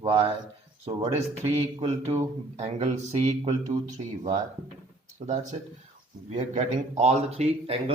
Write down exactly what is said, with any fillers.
y. So what is three equal to? Angle C equal to three y. So that's it. We are getting all the three angles.